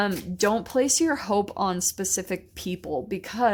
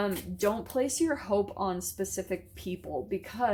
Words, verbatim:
Um, don't place your hope on specific people because